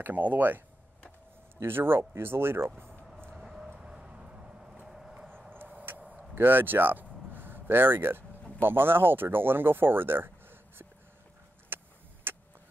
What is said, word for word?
him all the way. Use your rope. Use the lead rope. Good job. Very good. Bump on that halter. Don't let him go forward there.